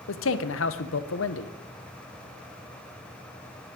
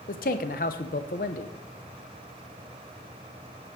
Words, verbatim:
with Tink in the house we built for Wendy.